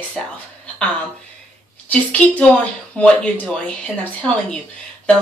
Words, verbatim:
yourself. Um, just keep doing what you're doing, and I'm telling you,